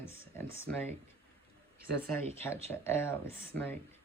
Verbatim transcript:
and smoke, because that's how you catch an owl, with smoke.